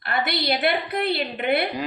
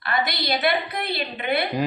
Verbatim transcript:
அது எதற்கு என்று